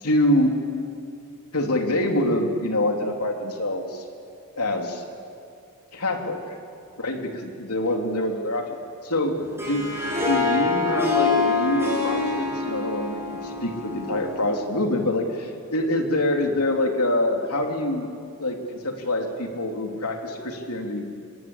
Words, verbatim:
do, because like they would have, you know, identified themselves as Catholic, right? Because they wasn't, there was no other option. So do, do you have like, you Protestants, you know, I don't want to speak for the entire Protestant movement, but like, is, is there, is there like a, how do you like conceptualize people who practice Christianity